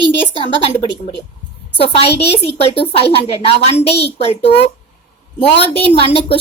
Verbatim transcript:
Fifteen டேஸ்க்கு நம்ம கண்டுபிடிக்க முடியும். So five days equal to five ஹண்ட்ரட்னா one day equal to more தென் ஒன்னு